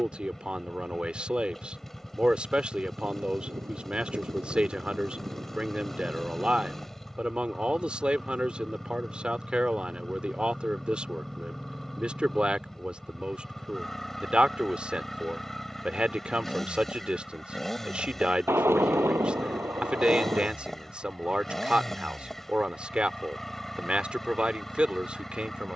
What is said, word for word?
cruelty upon the runaway slaves, more especially upon those whose masters would say to hunters, "Bring them dead or alive." But among all the slave hunters in the part of South Carolina where the author of this work lived, Mister Black was the most cruel. The doctor was sent for, but had to come from such a distance that she died before he reached there. Half a day in dancing in some large cotton house or on a scaffold, the master providing fiddlers who came from